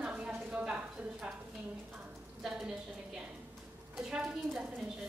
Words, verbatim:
Now we have to go back to the trafficking um, definition again. The trafficking definition